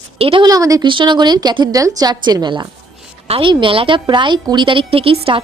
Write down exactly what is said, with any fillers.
এটা হলো আমাদের কৃষ্ণনগরের ক্যাথেড্রাল চার্চের মেলা। আর এই মেলাটা প্রায় কুড়ি তারিখ থেকেই স্টার্ট